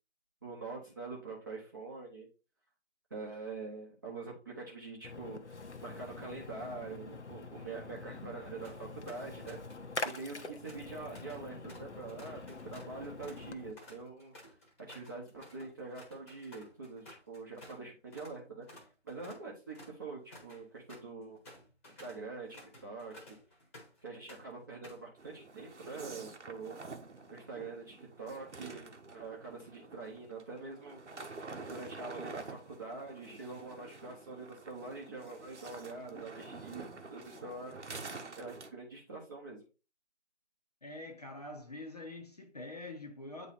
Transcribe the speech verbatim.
o Notes, né, do próprio iPhone, é, alguns aplicativos de, tipo, marcar no calendário, o, o minha, minha carta da faculdade, né, e meio que servir de, de alertas, né, pra, ah, tem um trabalho tal dia, tem atividades pra poder entregar tal dia, tudo, tipo, já pode deixar de alerta, né, mas é verdade isso daí que você falou, tipo, questão do Instagram, TikTok, que a gente acaba perdendo bastante tempo, né, no Instagram, no TikTok, acaba se distraindo, até mesmo durante a aula da faculdade, chega alguma notificação ali no celular, a gente já vai dar uma olhada, dar uma mexida, tudo isso é uma grande distração mesmo. É, cara, às vezes a gente se perde, pô. Eu,